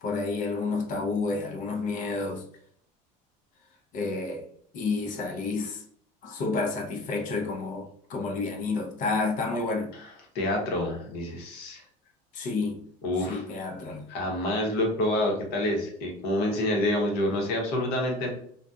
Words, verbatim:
por ahí algunos tabúes, algunos miedos, eh, y salís súper satisfecho y como, como livianito. Está, está muy bueno. Teatro, dices. Sí, Uf, sí, teatro. jamás lo he probado. ¿Qué tal es? ¿Qué- ¿Cómo me enseñas? Digamos, yo no sé absolutamente